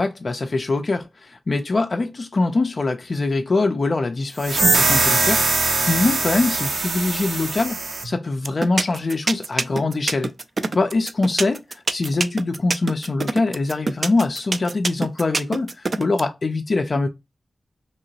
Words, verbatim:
Impact, bah, ça fait chaud au cœur. Mais tu vois, avec tout ce qu'on entend sur la crise agricole ou alors la disparition de certains producteurs, je me demande quand même si privilégier le local, ça peut vraiment changer les choses à grande échelle. Tu vois, est-ce qu'on sait si les habitudes de consommation locale, elles arrivent vraiment à sauvegarder des emplois agricoles ou alors à éviter la fermeture